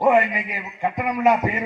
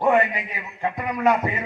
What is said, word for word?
இன்னைக்கு கட்டணமில்லா பேருந்து